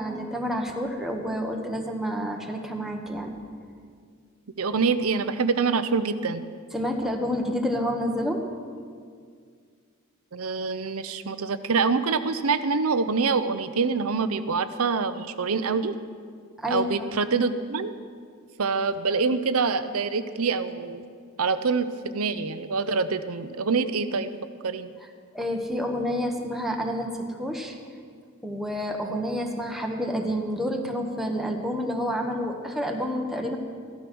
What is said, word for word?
عند تامر عاشور وقلت لازم اشاركها معاكي يعني. دي اغنية ايه؟ انا بحب تامر عاشور جدا. سمعت الالبوم الجديد اللي هو منزله؟ ال- مش متذكرة، او ممكن اكون سمعت منه اغنية واغنيتين اللي هما بيبقوا عارفة مشهورين قوي او ايوه. بيترددوا دايما، فبلاقيهم كده دايركتلي او على طول في دماغي، يعني بقعد ارددهم. اغنية ايه طيب؟ فكريني. آه، في اغنيه اسمها انا ما نسيتهوش، واغنيه اسمها حبيبي القديم. دول كانوا في الالبوم اللي هو عمله، اخر البوم تقريبا